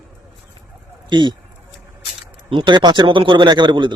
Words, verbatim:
কি মুখটাকে পাঁচের মতন করবে না একেবারে বলে দিলাম।